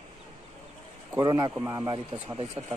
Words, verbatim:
कोरोनाको महामारी त छँदैछ, तर